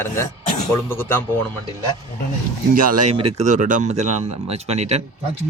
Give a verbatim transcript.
பாருங்க கொழும்புக்கு தான் போகணும் இல்லை இங்கே அலையும் இருக்குது ஒரு இடம் இதில் நான் மேட்ச் பண்ணிட்டேன்